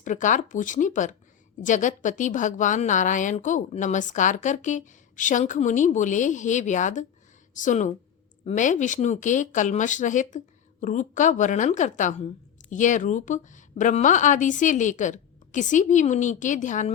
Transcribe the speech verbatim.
प्रकार पूछने पर जगतपति भगवान नारायण को नमस्कार करके शंख मुनि बोले, हे व्याध सुनो, मैं विष्णु के कल्मश रहित रूप का वर्णन करता हूँ। यह रूप ब्रह्मा आदि से लेकर किसी भी मुनि के ध्यान